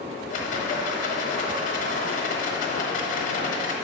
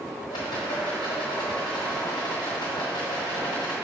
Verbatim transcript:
(no speech)